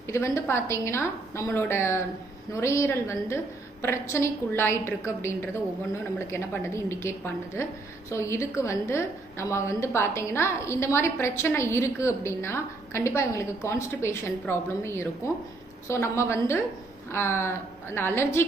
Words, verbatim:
இது வந்து பார்த்தீங்கன்னா நம்மளோட நுரையீரல் வந்து பிரச்சனைக்குள்ளாயிட்டு இருக்கு அப்படின்றத ஒவ்வொன்றும் நம்மளுக்கு என்ன பண்ணுது, இண்டிகேட் பண்ணுது. ஸோ இதுக்கு வந்து நம்ம வந்து பார்த்தீங்கன்னா இந்த மாதிரி பிரச்சனை இருக்குது அப்படின்னா கண்டிப்பாக இவங்களுக்கு கான்ஸ்டிபேஷன் ப்ராப்ளமும் இருக்கும். ஸோ நம்ம வந்து அந்த அலர்ஜி